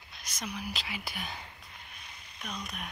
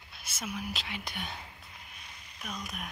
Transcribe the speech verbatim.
Someone tried to build a